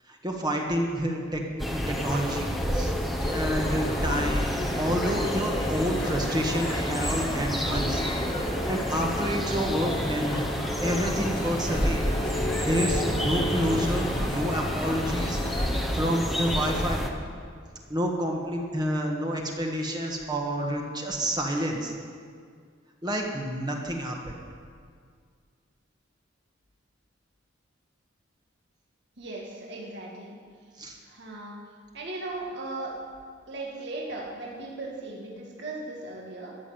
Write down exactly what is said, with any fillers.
You're fighting tech technology and time, already your own frustration level and unease. And after it's your work and everything goes away, there's no closure, no apologies from the Wi-Fi, no complete, uh, no explanations or just silence, like nothing happened. Yes, exactly. Huh. And you know, uh, like later, when people see we discussed this earlier,